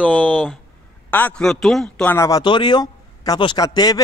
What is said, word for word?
το άκρο του, το αναβατόριο, καθώς κατέβαινε